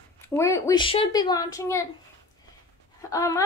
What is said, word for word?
We we should be launching it. Um, I